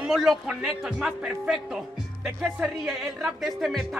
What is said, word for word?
¿Cómo lo conecto? Es más perfecto. ¿De qué se ríe el rap de este metal?